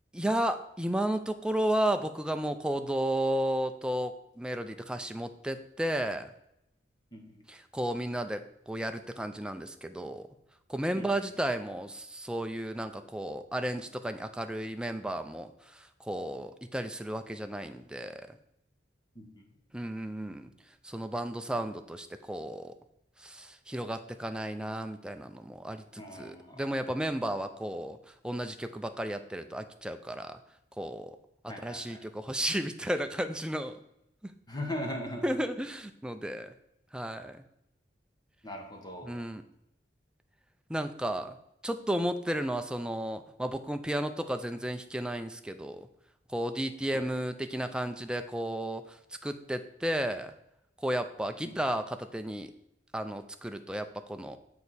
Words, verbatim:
いや、今のところは僕がもうコードとメロディーと歌詞持ってって、うん。こうみんなでこうやるって感じなんですけど、こうメンバー自体もそういうなんかこうアレンジとかに明るいメンバーもこういたりするわけじゃないんで、うん。うんうんうん、そのバンドサウンドとしてこう広がっていかないなみたいなのもありつつ、でもやっぱメンバーはこう同じ曲ばっかりやってると飽きちゃうから、こう新はいはいはい。しい曲欲しいみたいな感じのので、はい。なるほど。うん。なんか、ちょっと思ってるのは、その、まあ、僕もピアノとか全然弾けないんですけど、こう ディーティーエム 的な感じでこう作ってって、こうやっぱギター片手にあの作るとやっぱこの